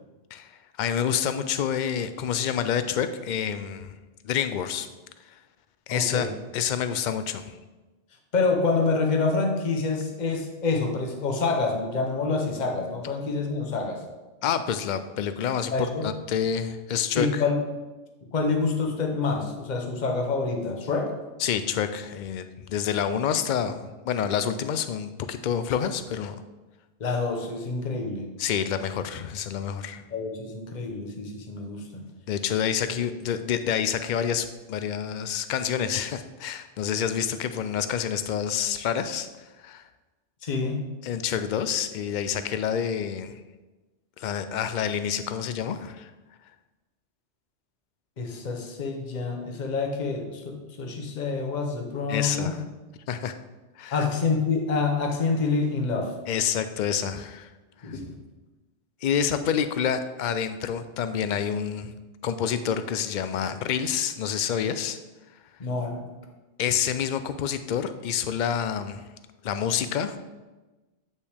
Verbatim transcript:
A mí me gusta mucho, eh, ¿cómo se llama la de Shrek? Em, DreamWorks. Ok. Esa, esa me gusta mucho. Pero cuando me refiero a franquicias es eso, pues, o sagas, llamémoslo así, sagas, no franquicias sino sagas. Ah, pues la película más ¿Sabes cuál? importante es ¿Y Shrek. cuál, cuál le gusta a usted más? O sea, su saga favorita, ¿Shrek? Sí, Shrek. Eh, desde la uno hasta, bueno, las últimas son un poquito flojas, pero La dos es increíble. sí, la mejor. Esa es la mejor. La dos es increíble, sí, sí, sí, me gusta. De hecho, de ahí saqué, de, de- de ahí saqué varias, varias canciones. No sé si has visto que ponen unas canciones todas raras Sí. en Shrek dos. Y de ahí saqué la de, la de- ah, la del inicio, ¿cómo se llama? Esa se llama, esa es la de que, so, so she said, what's the Esa. problem? Accidentally, ah, Accidentally in Love. Exacto, esa. Sí, sí. Y de esa película adentro también hay un compositor que se llama Reels, no sé si sabías. No, Ese mismo compositor hizo la, la música